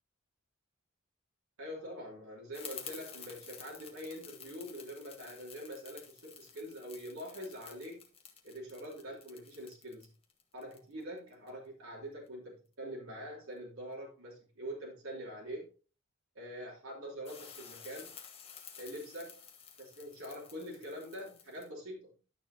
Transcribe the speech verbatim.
ايوه طبعا، ما انا زي ما قلت لك مش هتعدي في اي انترفيو من غير ما تع- من غير ما يسالك في السوفت سكيلز او يلاحظ عليك الاشارات بتاعت الكوميونيكيشن سكيلز. حركه ايدك، حركه قعدتك وانت بتتكلم معاه، ساند ظهرك ماسك ايه وانت بتسلم عليه، آه، ح- نظراتك في المكان، آه، لبسك، تسريحه شعرك، كل الكلام ده حاجات بسيطه.